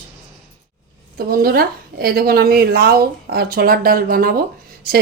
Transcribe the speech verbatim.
তো বন্ধুরা এই দেখুন আমি লাউ আর ছোলার ডাল বানাবো।